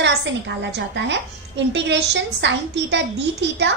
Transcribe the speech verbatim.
तरह से निकाला जाता है, integration sine theta D theta